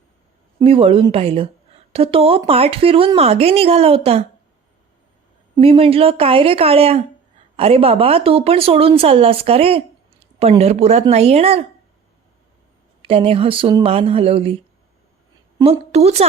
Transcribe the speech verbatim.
मी वळून पाहिलं तर तो पाठ फिरवून मागे निघाला होता. मी म्हटलं, काय रे काळ्या, अरे बाबा तू पण सोडून चाललास का रे, पंढरपुरात नाही येणार? त्याने हसून मान हलवली. मग तूच